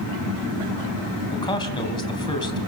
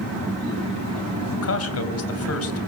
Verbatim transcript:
Koshka was the first